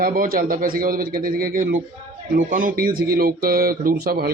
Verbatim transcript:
ਬਹੁਤ ਚੱਲਦਾ ਪਿਆ ਸੀਗਾ। ਉਹਦੇ ਵਿੱਚ ਕਹਿੰਦੇ ਸੀਗੇ ਕਿ ਲੋਕ ਲੋਕਾਂ ਨੂੰ ਅਪੀਲ ਸੀਗੀ, ਲੋਕ ਖਡੂਰ ਸਾਹਿਬ